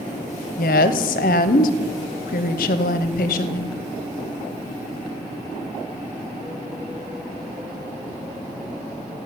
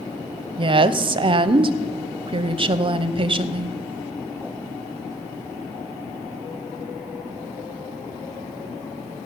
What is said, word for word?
Yes, and? queried Chauvelin impatiently.